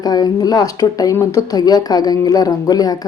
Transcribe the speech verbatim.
ಆಗಂಗಿಲ್ಲ, ಅಷ್ಟು ಟೈಮ್ ಅಂತೂ ತೆಗಿಯೋಕ್ಕಾಗಂಗಿಲ್ಲ ರಂಗೋಲಿ ಹಾಕಕ್ಕೆ.